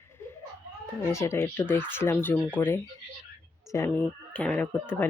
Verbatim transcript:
তো আমি সেটা একটু দেখছিলাম জুম করে যে আমি ক্যামেরা করতে পারি